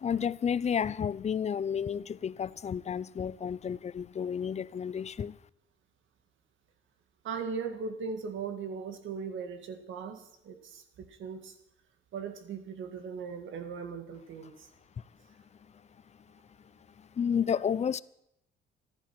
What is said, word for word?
Uh, definitely, I have been uh, meaning to pick up sometimes more contemporary, though any recommendation. I hear good things about the War Story by Richard Pass. It's fictions, but it's deeply rooted in en- environmental themes. Mm, the Over